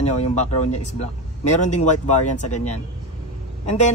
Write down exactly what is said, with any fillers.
Ano, yung background niya is black. Meron ding white variant sa ganyan. And then